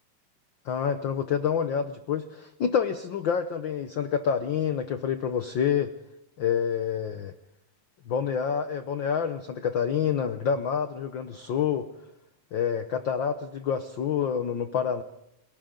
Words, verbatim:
Ah, então eu vou até dar uma olhada depois. Então, e esses lugares também, Santa Catarina, que eu falei para você, é, Balneário, é, Balneário, em Santa Catarina, Gramado, no Rio Grande do Sul, é, Cataratas de Iguaçu, no, no Paraná.